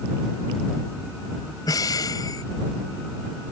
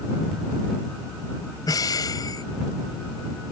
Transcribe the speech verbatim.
(no speech)